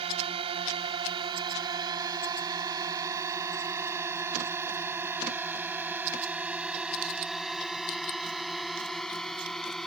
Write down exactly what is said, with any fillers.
(no speech)